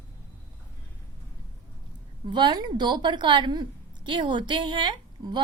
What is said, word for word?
वर्ण दो प्रकार के होते हैं।